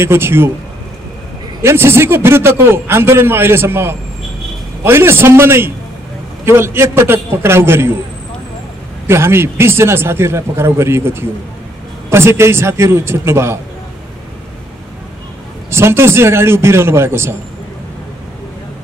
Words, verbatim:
थियो। एमसीसी को विरुद्धको आन्दोलनमा अहिलेसम्म अहिलेसम्म नै केवल एक पटक पक्राउ गरियो। त्यो हामी बीस जना साथीहरुलाई पक्राउ गरिएको थियो। पछि केही साथीहरु छुट्नु भयो। सन्तोषजी अगाडि उभिरहनु भएको छ।